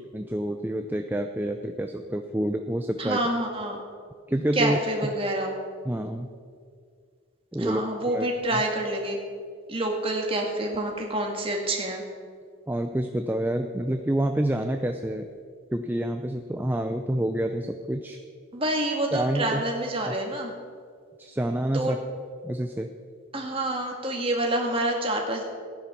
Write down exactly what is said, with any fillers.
जो भी होते हैं कैफे या फिर कह सकते हो फूड वो सब ट्राई हाँ हाँ हाँ क्योंकि तुम कैफे वगैरह। हाँ वो हाँ लोग वो try भी करें। ट्राई कर लेंगे। लोकल कैफे वहाँ के कौन से अच्छे हैं। और कुछ बताओ यार मतलब कि वहाँ पे जाना कैसे है क्योंकि यहाँ पे से तो हाँ वो तो हो गया था सब कुछ भाई वो तो हम जान ट्रैवलर में जा रहे हैं ना। जाना आना तो सब उसी से हाँ तो ये वाला हमारा चार पाँच